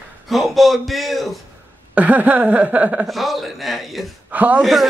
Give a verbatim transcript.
Homeboy Bill. Hollering at you. Hollering.